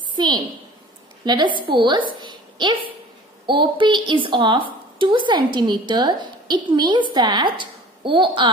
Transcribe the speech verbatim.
same. Let us suppose if O P is of two centimeters, it means that O R